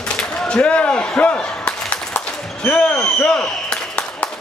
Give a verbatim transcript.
Cheer, cut! Cheer, cut!